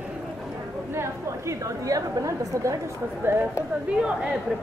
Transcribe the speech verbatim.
Ναι, αυτό, κοίτα, ότι έπρεπε να είναι στα σαράντα στο δύο έπρεπε.